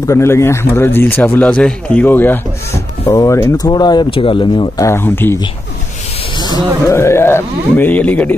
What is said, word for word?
करने लगे हैं, मतलब झील सैफुल्ला से ठीक हो गया और इन थोड़ा जहा पिछे कर लेने हुन ठीक है। मेरी वाली गड्डी